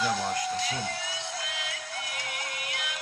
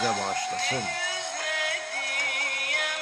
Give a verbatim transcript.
bağışlasın.